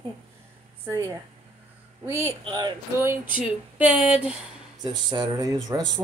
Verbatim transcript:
So yeah, we are going to bed. This Saturday is wrestling.